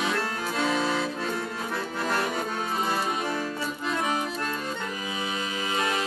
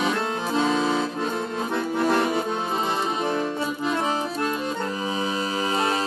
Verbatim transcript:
(no speech)